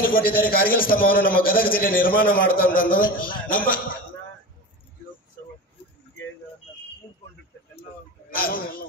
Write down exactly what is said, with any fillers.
ಕೊಟ್ಟಿದ್ದಾರೆ. ಕಾರ್ಗಿಲ್ ಸ್ತಂಭವನ್ನು ನಮ್ಮ ಗದಗ ಜಿಲ್ಲೆ ನಿರ್ಮಾಣ ಮಾಡ್ತಾ ಅಂತಂದ್ರೆ ನಮ್ಮ